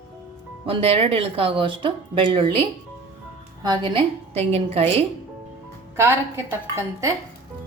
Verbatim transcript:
ಒಂದೆರಡು ಇಳಕಾಗುವಷ್ಟು ಬೆಳ್ಳುಳ್ಳಿ, ಹಾಗೆಯೇ ತೆಂಗಿನಕಾಯಿ, ಖಾರಕ್ಕೆ ತಕ್ಕಂತೆ